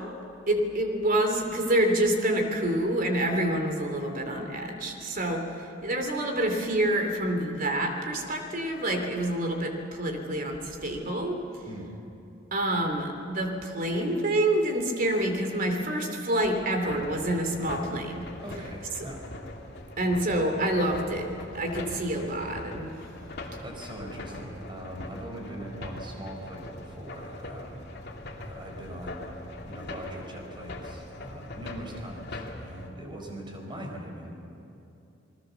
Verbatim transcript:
it, it was, because there had just been a coup and everyone was a little bit on edge. So there was a little bit of fear from that perspective, like it was a little bit politically unstable. Um, the plane thing didn't scare me because my first flight ever was in a small plane. So, and so I loved it. I could see a lot. That's so interesting. Um, I've only been in one small plane before. Uh, I've been on you know, larger jet planes uh, numerous times. It wasn't until my honeymoon